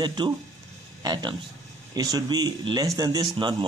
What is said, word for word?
two atoms. It should be less than this, not more.